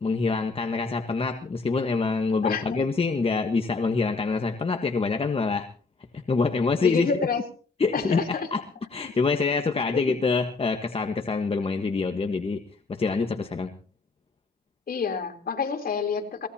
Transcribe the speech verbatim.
menghilangkan rasa penat, meskipun emang beberapa game sih nggak bisa menghilangkan rasa penat ya, kebanyakan malah ngebuat emosi sih. Cuma saya suka aja gitu kesan-kesan bermain video game, jadi masih lanjut sampai sekarang. Iya, makanya saya lihat tuh